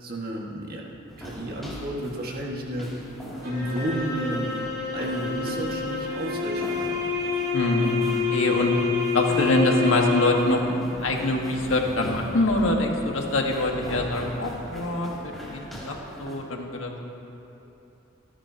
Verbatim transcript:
So eine ja, K I-Antwort wird wahrscheinlich eine umwogene eigene Research nicht ausreichen. Hm, okay, und glaubst du denn, dass die meisten Leute noch eigene Research dann machen? Oder denkst du, dass da die Leute eher sagen,